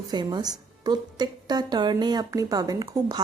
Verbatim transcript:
famous, প্রত্যেকটা টার্নে আপনি পাবেন খুব